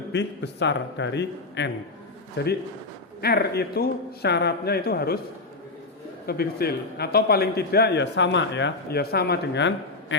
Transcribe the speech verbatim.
lebih besar dari N. Jadi R itu syaratnya itu harus lebih kecil atau paling tidak ya sama ya, ya sama dengan